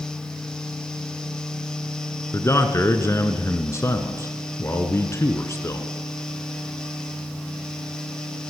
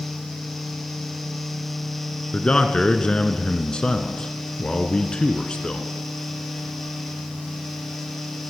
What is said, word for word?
The doctor examined him in silence, while we too were still.